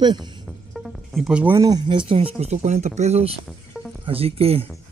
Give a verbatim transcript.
Y pues bueno, esto nos costó cuarenta pesos, así que